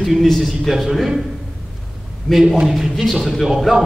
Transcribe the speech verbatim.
C'est une nécessité absolue, mais on est critique sur cette Europe-là.